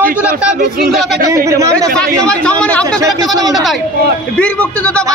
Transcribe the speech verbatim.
বীর মুক্তিযোদ্ধা